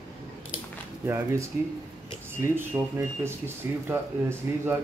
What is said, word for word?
ये आगे इसकी स्लीव, शॉप नेट पे इसकी स्लीव स्लीव्स आ